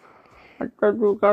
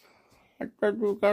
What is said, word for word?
आता तू का